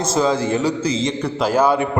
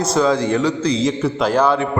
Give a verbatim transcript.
சுயாதி எழுத்து இயக்கு தயாரிப்பு